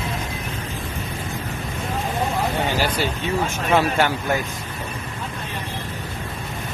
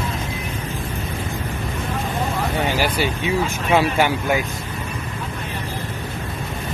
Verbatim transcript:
Yeah, that's a huge contemplate.